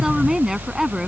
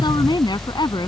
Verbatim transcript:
throw them in there forever.